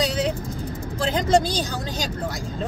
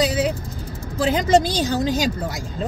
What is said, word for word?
Por ejemplo, mi hija, un ejemplo, vaya.